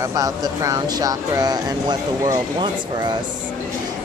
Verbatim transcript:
about the crown chakra and what the world wants for us.